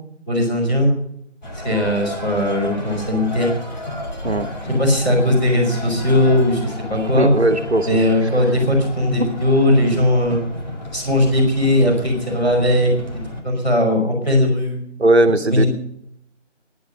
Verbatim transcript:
pour les Indiens, c'est euh, sur euh, le plan sanitaire. Hmm. Je sais pas si c'est à cause des réseaux sociaux ou je sais pas Hmm, quoi, ouais, je pense mais aussi. euh, quand des fois tu tombes des vidéos, les gens euh, se mangent les pieds, après ils tirent avec, des trucs comme ça, en, en pleine rue. Ouais, mais c'est des, Mais